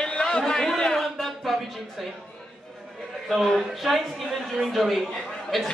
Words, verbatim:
Everyone want that Bobby Jinx, eh? So, shines even during Jamaica.